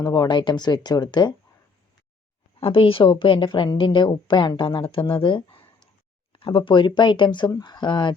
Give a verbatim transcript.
ഒന്ന് board items വെച്ച് കൊടുത്ത്. അപ്പോൾ ഈ ഷോപ്പ് എൻ്റെ ഫ്രണ്ടിൻ്റെ ഉപ്പയാണ് കേട്ടോ നടത്തുന്നത്. അപ്പോൾ പൊരിപ്പ് ഐറ്റംസും